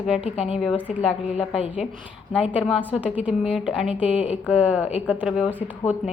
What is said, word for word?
सगळ्या ठिकाणी व्यवस्थित लागलेला पाहिजे, नाहीतर मग असं होतं की ते मीठ आणि ते एक एकत्र व्यवस्थित होत नाही.